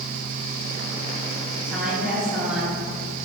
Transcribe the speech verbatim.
Time passed on.